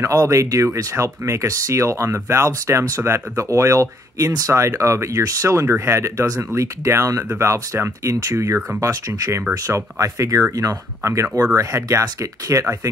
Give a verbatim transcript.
And all they do is help make a seal on the valve stem so that the oil inside of your cylinder head doesn't leak down the valve stem into your combustion chamber. So I figure, you know, I'm going to order a head gasket kit. I think